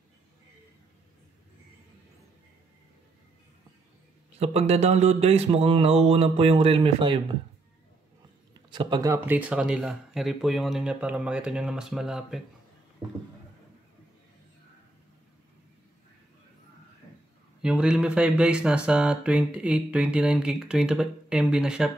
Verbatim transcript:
Sa pagda-download guys, mukhang nauuna po yung Realme five sa pag-update sa kanila. Eri po yung ano niya para makita nyo na mas malapit. Yung Realme five guys, nasa twenty-eight, twenty-nine gig, twenty-five M B na siya.